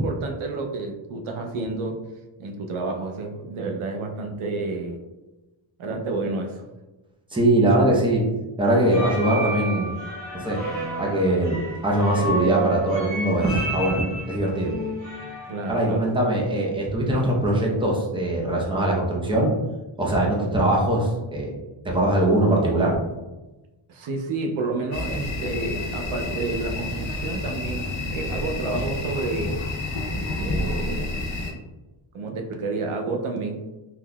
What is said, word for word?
importante lo que tú estás haciendo en tu trabajo. Eso de verdad es bastante, bastante bueno eso. Sí, la verdad que sí. La verdad que ayudar también, no sé, a que haya más seguridad para todo el mundo es, está bueno, es divertido. Claro. Ahora, y coméntame, eh, ¿estuviste en otros proyectos eh, relacionados a la construcción? O sea, en otros trabajos, eh, ¿te acuerdas de alguno en particular? Sí, sí, por lo menos este, aparte de la construcción también eh, hago trabajo sobre, eh, ¿cómo te explicaría? Hago también